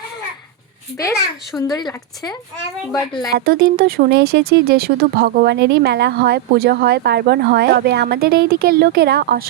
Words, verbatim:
বেশ সুন্দরই লাগছে। বাট এতদিন তো শুনে এসেছি যে শুধু ভগবানেরই মেলা হয়, পুজো হয়, পার্বণ হয়, তবে আমাদের এই দিকের লোকেরা